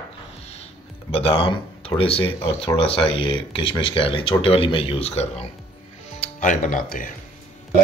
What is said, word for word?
बादाम थोड़े से और थोड़ा सा ये किशमिश कह लें, छोटे वाली मैं यूज़ कर रहा हूँ। आए बनाते हैं।